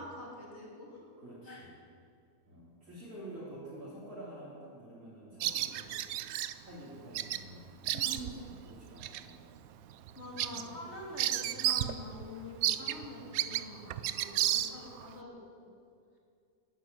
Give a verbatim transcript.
정확하게 되고. 그렇지. 어, 주식을 우리가 버튼과 손가락 하나 딱 누르면은 자동으로 하이를 해야 되잖아. 맞아. 하는데 시간 많이 걸리고 하는데 시간 많이 걸리고 가져보고.